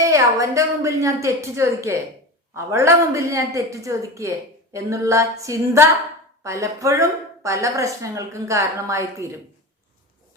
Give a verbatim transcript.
ഏയ് അവന്റെ മുമ്പിൽ ഞാൻ തെറ്റ് ചോദിക്കേ, അവളുടെ മുമ്പിൽ ഞാൻ തെറ്റ് ചോദിക്കേ എന്നുള്ള ചിന്ത പലപ്പോഴും പല പ്രശ്നങ്ങൾക്കും കാരണമായി തീരും.